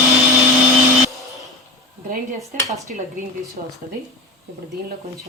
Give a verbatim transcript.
Grind చేస్తే first ఇలా green peas వస్తుంది. ఇప్పుడు దీనిలో కొంచెం